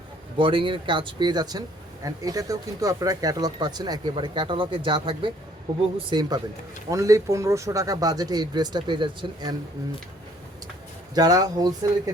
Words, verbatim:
বর্ডিংয়ের কাজ পেয়ে যাচ্ছেন। অ্যান্ড এটাতেও কিন্তু আপনারা ক্যাটালগ পাচ্ছেন, একেবারে ক্যাটালগে যা থাকবে হুবহু সেম পাবেন। অনলি পনেরোশো টাকা বাজেটে এই ড্রেসটা পেয়ে যাচ্ছেন। অ্যান্ড যারা হোলসেলের